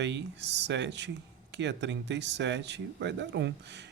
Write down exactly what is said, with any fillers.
aí, sete, que é trinta e sete, vai dar um.